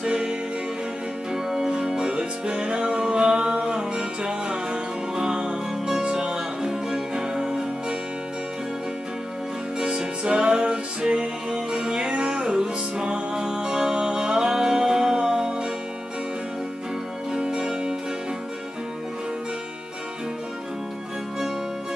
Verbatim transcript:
Well, it's been a long time, long time now since I've seen you smile.